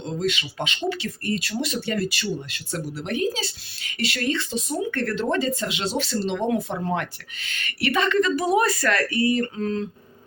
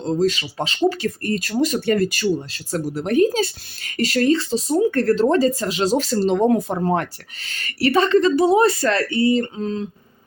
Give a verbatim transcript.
вийшов паж кубків, і чомусь от я відчула, що це буде вагітність, і що їх стосунки відродяться вже зовсім в новому форматі. І так і відбулося, і...